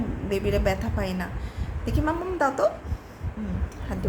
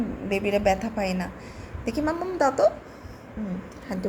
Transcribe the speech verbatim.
বেবিরা ব্যথা পায় না। দেখি মাম্মাম দাও তো, হুম হাড্ডি